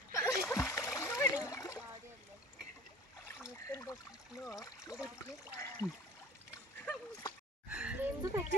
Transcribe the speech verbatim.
എന്ത് പറ്റി?